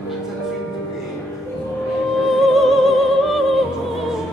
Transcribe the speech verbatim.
(no speech)